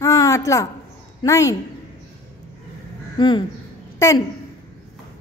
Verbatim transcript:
అట్లా nine ten